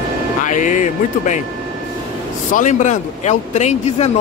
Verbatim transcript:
Aê, muito bem. Só lembrando, é o trem dezenove.